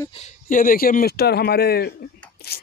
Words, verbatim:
ये देखिए मिस्टर हमारे